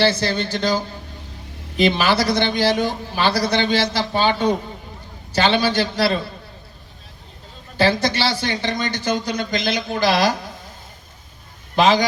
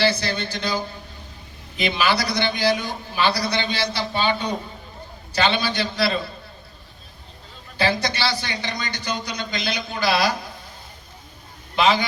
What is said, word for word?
సేవించడం, ఈ మాదక ద్రవ్యాలు మాదక ద్రవ్యాలతో పాటు చాలామంది చెప్తున్నారు టెన్త్ క్లాస్ ఇంటర్మీడియట్ చదువుతున్న పిల్లలు కూడా బాగా